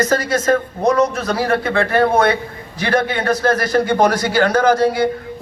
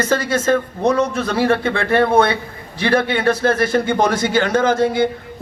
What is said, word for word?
इस तरीके से वो लोग जो ज़मीन रख के बैठे हैं वो एक जीडा के इंडस्ट्रियलाइजेशन की पॉलिसी के अंडर आ जाएंगे।